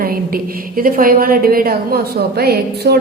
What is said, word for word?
Ninety. இது ஃபைவால் divide ஆகுமா? So அப்போ எக்ஸோட